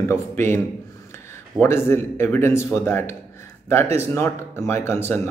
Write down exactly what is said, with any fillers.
of pain. What is the evidence for that? That is not my concern.